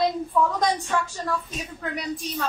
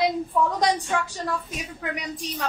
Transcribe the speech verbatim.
And follow the instruction of K F Premium team.